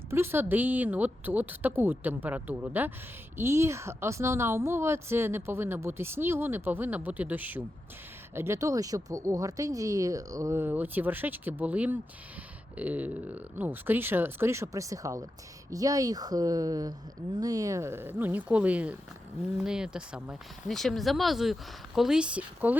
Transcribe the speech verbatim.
плюс один, от, от в таку температуру. Да? І основна умова – це не повинно бути снігу, не повинно бути дощу. Для того, щоб у гортензії оці вершечки були, ну, скоріше, скоріше присихали. Я їх не, ну, ніколи не, те саме, нічим не замазую. Колись, коли